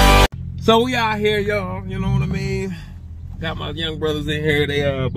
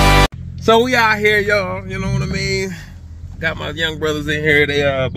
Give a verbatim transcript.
So we out here, y'all, you know what I mean? Got my young brothers in here. They uh